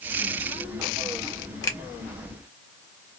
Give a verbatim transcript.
(no speech)